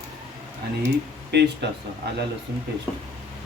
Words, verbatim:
आणि ही पेस्ट असं आला लसूण पेस्ट.